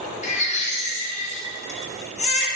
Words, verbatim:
(no speech)